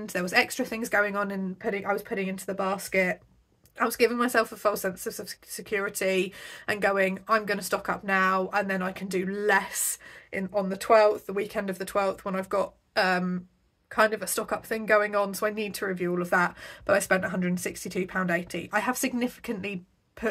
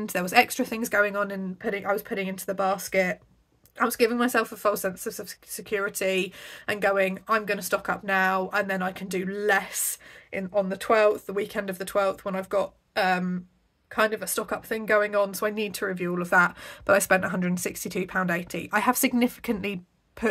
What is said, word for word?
There was extra things going on and putting I was putting into the basket. I was giving myself a false sense of security and going, I'm going to stock up now, and then I can do less in on the twelfth, the weekend of the twelfth, when I've got um kind of a stock up thing going on. So I need to review all of that. But I spent one hundred and sixty-two pounds eighty. I have significantly